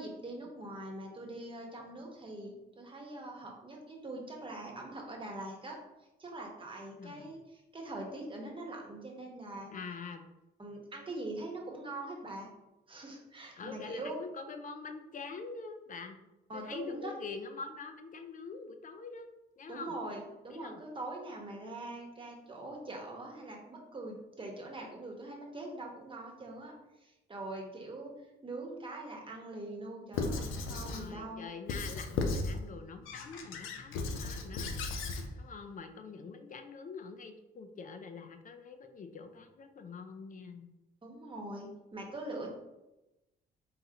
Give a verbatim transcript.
dịp đi nước ngoài mà tôi đi, ơ, trong nước thì tôi thấy, ơ, hợp nhất với tui chắc là ẩm thực ở Đà Lạt á. Chắc là tại Ừm. cái cái thời tiết ở đó nó lạnh cho nên là, À. ừm, ăn cái gì thấy nó cũng ngon hết bà. Ở Mà, Đà Lạt kiểu có cái món bánh tráng đó bà, tôi ờ, tôi thấy tôi cũng cứ rất ghiền cái món đó, bánh tráng nướng buổi tối đó, nhớ đúng hông? rồi, đúng Biết rồi, hông? cứ tối nào mà ra ra chỗ chợ hay là bất cừ kì chỗ nào cũng được, tôi thấy bánh tráng đâu cũng ngon hết trơn á. Rồi, kiểu, nướng cái là ăn liền luôn, trời ơi, ngon gì Trời, đâu. trời na lạnh mà ăn đồ nóng ấm mà nó ấm ha, nó nó ngon, mà công nhận bánh tráng nướng ở ngay khu chợ Đà Lạt á, thấy có nhiều chỗ bán rất là ngon nha. Đúng rồi, mà cứ lựa